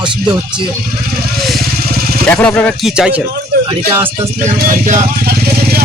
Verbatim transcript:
অসুবিধা হচ্ছে। এখন আপনারা কি চাইছেন? গাড়িটা আস্তে আস্তে গাড়িটা